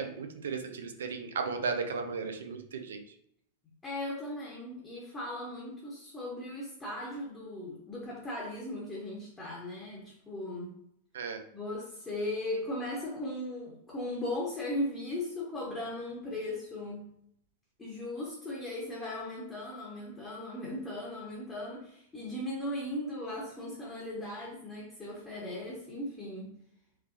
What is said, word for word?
É muito interessante eles terem abordado daquela maneira, achei muito inteligente. É, eu também. E fala muito sobre o estágio do, do capitalismo que a gente tá, né? Tipo, É, você começa com, com um bom serviço, cobrando um preço justo, e aí você vai aumentando, aumentando, aumentando, aumentando, e diminuindo as funcionalidades, né, que você oferece, enfim.